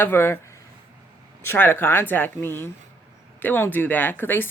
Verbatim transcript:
ever try to contact me. They won't do that because they